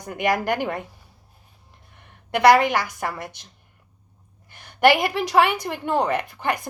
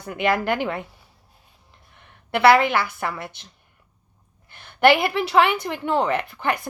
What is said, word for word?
At the end anyway. The very last sandwich. They had been trying to ignore it for quite some